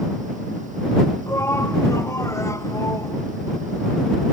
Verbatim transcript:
(no speech)